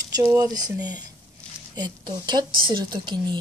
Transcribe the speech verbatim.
特徴はですね、えっと、キャッチするときに